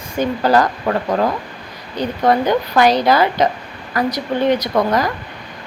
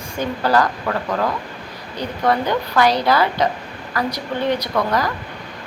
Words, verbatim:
சிம்பிளாக போட போகிறோம். இதுக்கு வந்து ஃபைவ் டாட் அஞ்சு புள்ளி வச்சுக்கோங்க.